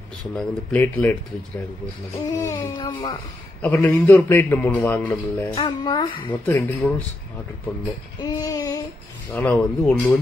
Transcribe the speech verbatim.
சொன்னாங்க. இந்த பிளேட்ல எடுத்து வைக்கிறாங்க. அப்புறம் நம்ம இந்த ஒரு பிளேட் நம்ம ஒண்ணு வாங்கணும்ல, மொத்தம் ரெண்டு நூடுல்ஸ் ஆர்டர் பண்ணோம். ஆனா வந்து ஒண்ணு வந்து